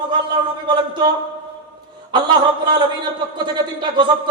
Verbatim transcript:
আল্লাহর নবী বলেন তো আল্লাহ রাব্বুল আলামিনের পক্ষ থেকে তিনটা গজব